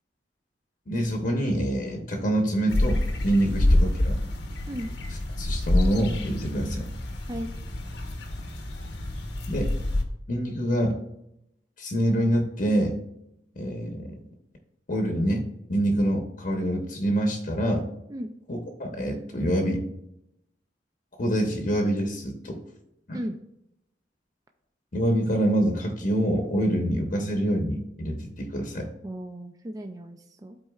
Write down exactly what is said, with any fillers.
で、そこに、えー、鷹の爪とニンニク一かけら、うん、すしたものを入れてください。はい。で、ニンニクがきつね色になって、えー、オイルにね、ニンニクの香りが移りましたら、うん、ここが、えー、と弱火。ここ大事、弱火ですと。うん、弱火からまず牡蠣をオイルに浮かせるように入れていってください。おー、すでに美味しそう。